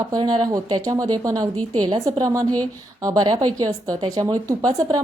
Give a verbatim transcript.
वापरणार आहोत त्याच्यामध्ये पण अगदी तेलाचं प्रमाण हे बऱ्यापैकी असतं, त्याच्यामुळे तुपाचं प्रमाण